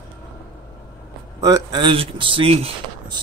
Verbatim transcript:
But as you can see,